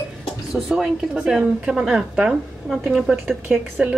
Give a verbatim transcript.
Så så enkelt var det. Sen kan man äta antingen på ett litet kex eller